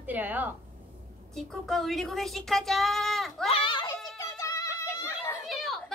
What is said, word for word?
드려요. 집콕과 울리고 회식하자. 와!